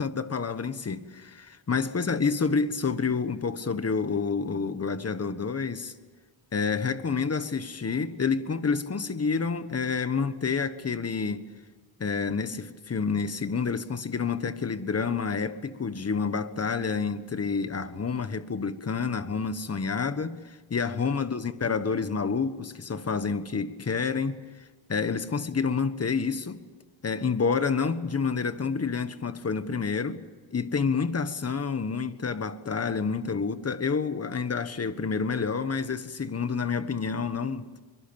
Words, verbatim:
da palavra em si. Mas, pois é, e sobre, sobre o, um pouco sobre o, o, o Gladiador dois, é, recomendo assistir. Ele, eles conseguiram é, manter aquele... É, nesse filme, nesse segundo, eles conseguiram manter aquele drama épico de uma batalha entre a Roma republicana, a Roma sonhada, e a Roma dos imperadores malucos, que só fazem o que querem. É, eles conseguiram manter isso, é, embora não de maneira tão brilhante quanto foi no primeiro, e tem muita ação, muita batalha, muita luta. Eu ainda achei o primeiro melhor, mas esse segundo, na minha opinião, não...